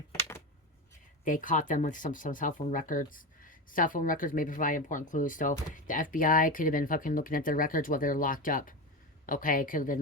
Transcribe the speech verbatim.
They caught them with some, some cell phone records. Cell phone records may provide important clues. So the F B I could have been fucking looking at their records while they're locked up. Okay, could have been